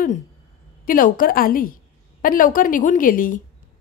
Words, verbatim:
ती लवकर आली पण लवकर निघून गेली.